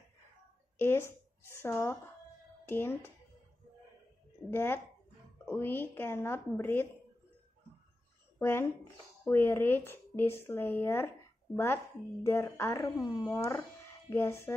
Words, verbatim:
is so thin that we cannot breathe when we reach this layer, but there are more gases